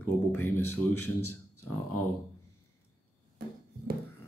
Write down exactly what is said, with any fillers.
Global Payment Solutions. So I'll, I'll